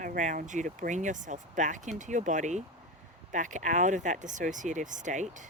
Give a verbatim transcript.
around you to bring yourself back into your body, back out of that dissociative state,